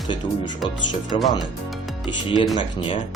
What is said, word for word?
tytuł już odszyfrowany. Jeśli jednak nie,